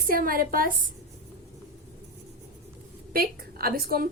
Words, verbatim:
से हमारे पास पिक, अब इसको हम